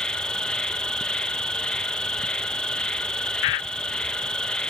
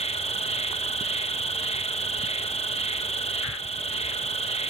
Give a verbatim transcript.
(no speech)